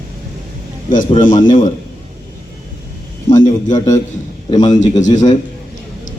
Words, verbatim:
व्यासपीठावर मान्यवर, मान्य उद्घाटक प्रेमानंदजी गजवी साहेब,